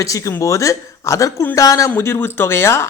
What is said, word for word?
வச்சுக்கும் போது அதற்குண்டான முதிர்வு தொகையாக